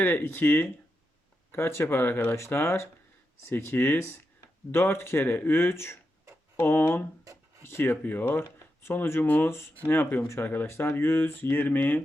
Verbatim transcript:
kere iki kaç yapar arkadaşlar? sekiz. dört kere üç on iki yapıyor. Sonucumuz ne yapıyormuş arkadaşlar? yüz yirmi